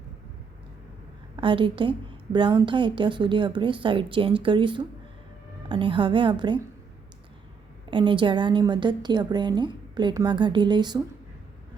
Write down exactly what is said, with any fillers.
આ રીતે બ્રાઉન થાય ત્યાં સુધી આપણે સાઈડ ચેન્જ કરીશું અને હવે આપણે એને જાળાની મદદથી આપણે એને પ્લેટમાં કાઢી લઈશું।